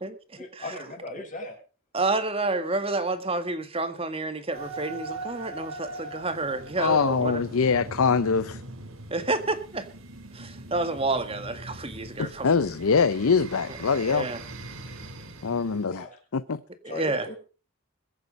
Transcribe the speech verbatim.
I don't remember. Who's that? I don't know. Remember that one time he was drunk on here and he kept repeating? He's like, I don't know if that's a guy or a girl. Oh, yeah, kind of. That was a while ago, though. A couple of years ago. Probably. That was, yeah, years back. Bloody hell. Yeah. I remember that. Yeah.